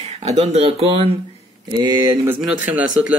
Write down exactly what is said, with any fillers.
אדון דרקון, אני מזמין אתכם לעשות